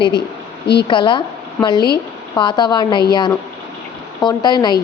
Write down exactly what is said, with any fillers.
ఇది ఈ కళ మళ్ళీ పాతవాణ్ణయ్యాను, ఒంటరినయ్యాను.